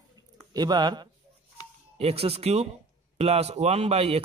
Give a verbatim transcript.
এবার x cube plus one by